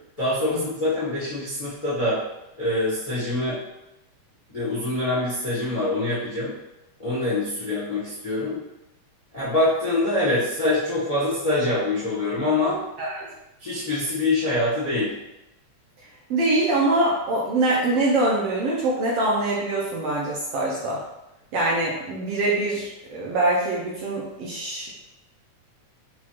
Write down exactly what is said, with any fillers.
Daha sonrasında zaten beşinci sınıfta da e, stajımı, e, uzun dönem bir stajım var, onu yapacağım. Onu da endüstri yapmak istiyorum. Ha, baktığında evet, staj, çok fazla staj yapmış oluyorum ama hiçbirisi bir iş hayatı değil. Değil ama o ne, ne döndüğünü çok net anlayabiliyorsun bence stajda. Yani birebir e, belki bütün iş